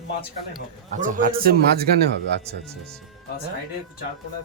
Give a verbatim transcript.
মাঝখানে হবে। আচ্ছা হাটসের মাঝখানে হবে। আচ্ছা আচ্ছা আচ্ছা। আর সাইডে চার কোণা